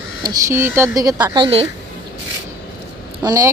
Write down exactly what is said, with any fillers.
সিঁড়িটার দিকে তাকাইলে মানে